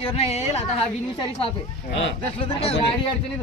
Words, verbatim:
नाही येईल आता हा बिनविषारी साप आहे. गाडी अडचणीत